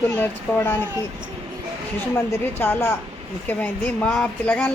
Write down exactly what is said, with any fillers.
నేర్చుకోవడానికి శిశు మందిర్ చాలా ముఖ్యమైనది. మా పిల్లగాళ్ళ